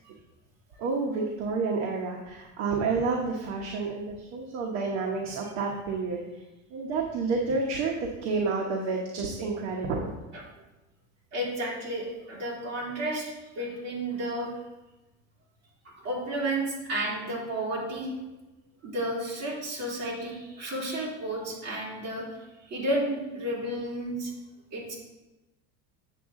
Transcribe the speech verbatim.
Oh, Victorian era. Um, I love the fashion and the social dynamics of that period. And that literature that came out of it, just incredible. Exactly. The contrast between the opulence and the poverty, the strict society, social codes, and the hidden rebellions. It's